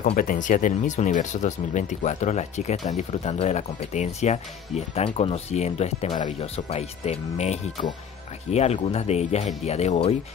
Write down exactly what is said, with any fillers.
Competencias del Miss Universo dos mil veinticuatro, las chicas están disfrutando de la competencia y están conociendo este maravilloso país de México. Aquí algunas de ellas el día de hoy